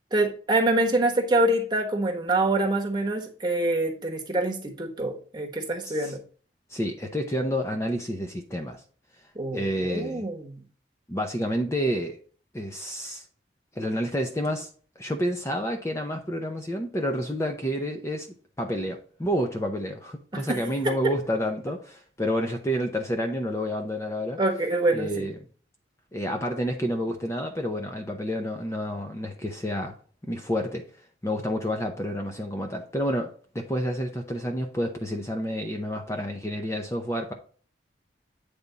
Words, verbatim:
Entonces, ah, me mencionaste que ahorita, como en una hora más o menos, eh, tenés que ir al instituto. Eh, ¿qué estás estudiando? Sí, estoy estudiando análisis de sistemas. Eh, Oh, Básicamente es el analista de sistemas. Yo pensaba que era más programación, pero resulta que ere- es papeleo, mucho papeleo, cosa que a mí no me gusta tanto, pero bueno, yo estoy en el tercer año, no lo voy a abandonar ahora. ok, bueno, sí. Eh, eh, Aparte no es que no me guste nada, pero bueno, el papeleo no, no, no es que sea mi fuerte, me gusta mucho más la programación como tal. Pero bueno, después de hacer estos tres años puedo especializarme e irme más para ingeniería de software,